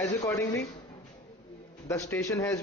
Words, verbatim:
As accordingly, the station has